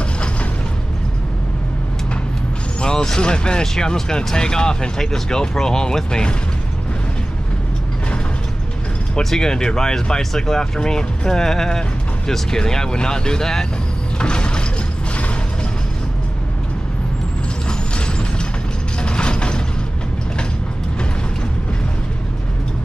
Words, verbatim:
Well, as soon as I finish here, I'm just gonna take off and take this GoPro home with me. What's he gonna do, ride his bicycle after me? Just kidding, I would not do that.